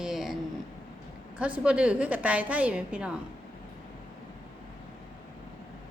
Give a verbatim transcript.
เขาสิบ่ดื้อคือกระต่ายไทยแม่พี่น้อง